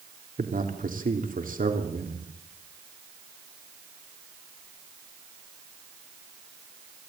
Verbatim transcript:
could not proceed for several minutes.